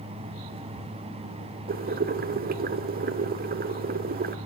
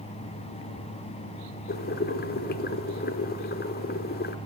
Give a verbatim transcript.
(no speech)